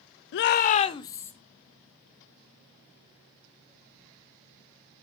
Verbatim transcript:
Loose!